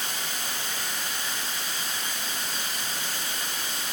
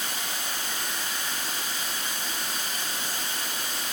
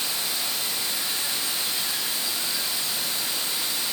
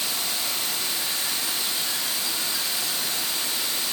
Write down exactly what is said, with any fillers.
(no speech)